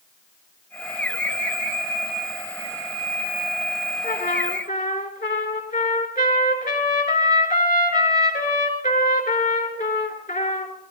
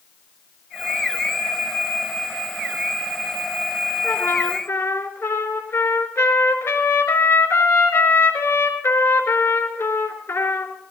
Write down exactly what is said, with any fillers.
(no speech)